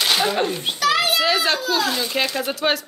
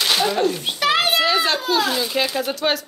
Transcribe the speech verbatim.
Sve za kuhinju, Keka, za tvoje